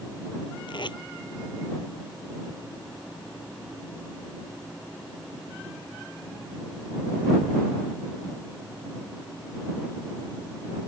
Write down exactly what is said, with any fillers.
(no speech)